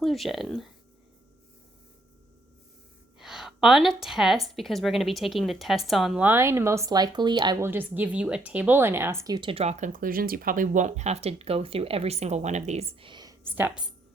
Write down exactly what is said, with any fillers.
conclusion. On a test, because we're going to be taking the tests online, most likely I will just give you a table and ask you to draw conclusions. You probably won't have to go through every single one of these steps.